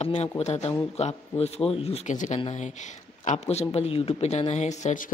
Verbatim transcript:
अब मैं आपको बताता हूँ आपको इसको यूज़ कैसे करना है। आपको सिंपली यूट्यूब पे जाना है, सर्च